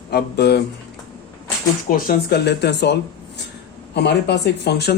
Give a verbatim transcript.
अब कुछ क्वेश्चंस कर लेते हैं सॉल्व। हमारे पास एक फंक्शन